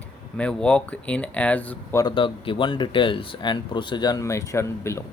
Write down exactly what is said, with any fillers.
may walk in as per the given details and procedure mentioned below.